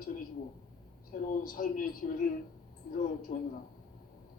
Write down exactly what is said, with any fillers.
전해주고 새로운 삶의 기회를 열어주었노라.